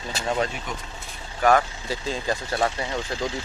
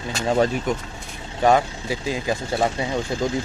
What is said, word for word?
हिना बाजी को कार देखते हैं कैसे चलाते हैं। उसे दो दिन